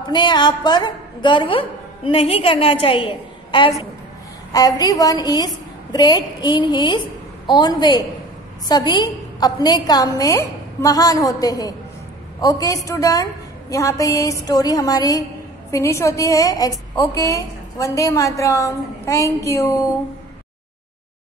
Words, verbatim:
अपने आप पर गर्व नहीं करना चाहिए। Everyone is great in his own way. सभी अपने काम में महान होते हैं। ओके स्टूडेंट, यहाँ पे ये स्टोरी हमारी फिनिश होती है। Okay, Vande Mataram. Thank you.